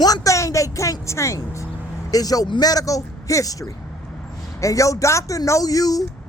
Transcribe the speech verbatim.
One thing they can't change is your medical history. And your doctor know you